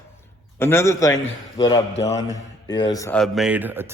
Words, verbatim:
Another thing that I've done is I've made a